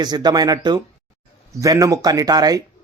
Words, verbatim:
సిద్ధమైనట్టు వెన్నుముక్క నిటారై